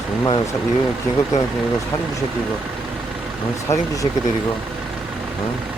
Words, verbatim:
정말 사, 이거 긴급대학 이거 살인지 새끼 이거 어? 살인지 새끼들 이거 어?